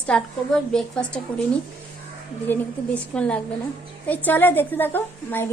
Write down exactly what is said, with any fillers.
Start করবো, ব্রেকফাস্টটা করে নিই। বিরিয়ানি কিন্তু বেশিক্ষণ লাগবে না, তাই চলো দেখতে থাকো মাই